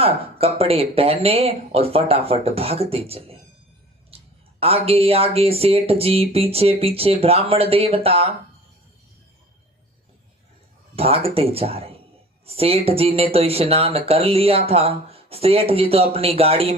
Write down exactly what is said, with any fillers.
कपड़े पहने और फटाफट भागते चले। आगे आगे सेठ जी, पीछे पीछे ब्राह्मण देवता भागते जा रहे। सेठ जी ने तो स्नान कर लिया था। सेठ जी तो अपनी गाड़ी